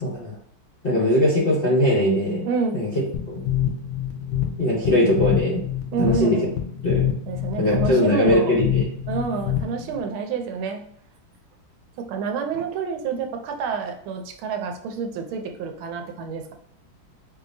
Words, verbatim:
そうだな。なんか難しいこと考えないで、うん、なんか結構、なんか広いところで楽しんでくる。うんですよね、なんかちょっと長めの距離で。うん、楽しむの大事ですよね。そっか、長めの距離にするとやっぱ肩の力が少しずつついてくるかなって感じですか？